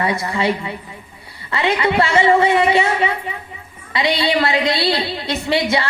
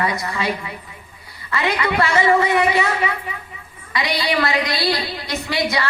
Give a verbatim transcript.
आज खाएगी। अरे तू पागल हो गई है क्या? अरे ये मर गई, इसमें जान